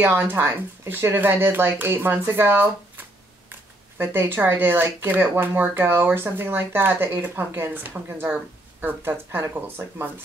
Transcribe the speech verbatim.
on time. It should have ended like eight months ago, but they tried to like give it one more go or something like that. The Eight of Pumpkins. Pumpkins are, or that's Pentacles, like months.